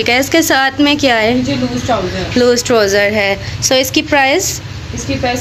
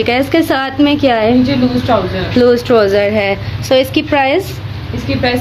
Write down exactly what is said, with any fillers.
इसके साथ में क्या है? लूज ट्राउजर लूज ट्राउजर है। सो so, इसकी प्राइस इसकी प्राइस